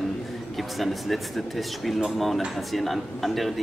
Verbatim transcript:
Gibt es dann das letzte Testspiel nochmal und dann passieren andere Dinge.